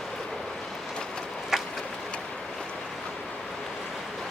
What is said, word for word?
(no speech)